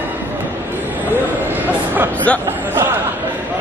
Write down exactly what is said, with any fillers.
자.